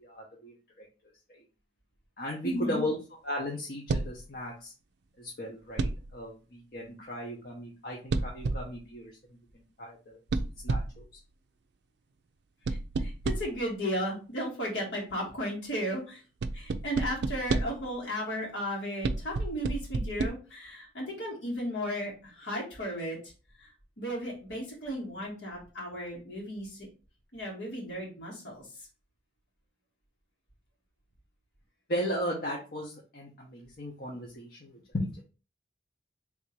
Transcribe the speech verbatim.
Yeah, the meal directors, right? And we could have Mm-hmm. also balance each other's snacks as well, right? Uh, we can try yuca meat. I can try yuca meteors, and you can try the cheese nachos. That's a good deal. Don't forget my popcorn too. And after a whole hour of uh, talking movies with you, I think I'm even more hyped for it. We've basically warmed up our movies, you know, movie nerd muscles. Well, uh, that was an amazing conversation, which I